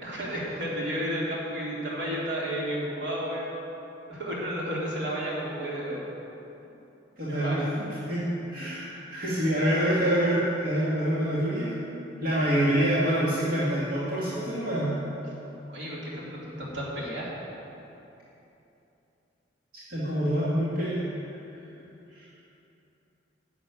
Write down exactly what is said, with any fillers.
Tendría que tener tan poquita rayeta eh, ocupada, pues. Uno, uno se la baña como puede, weón. Total. Mal. Sí, a ver, a ver, a ver, déjame darme la tuya. La mayoría, bueno, el cincuenta y dos por ciento lo dan. Oye, ¿por qué tanto- tantas peleas? Están como todas muy peleadas.